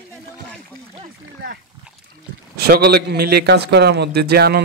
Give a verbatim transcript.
সকলে মিলে কাজ করার মধ্যে যে আনন্দ